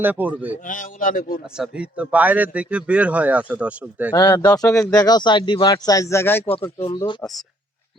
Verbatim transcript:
পড়বে হ্যাঁ উলানে পড়বে আচ্ছা ভিতর বাইরে দেখে বের হয়ে আছে দর্শক দেখেন হ্যাঁ দর্শক দেখাও সাইড ডি ভাট সাইজ জায়গায় কত সুন্দর আচ্ছা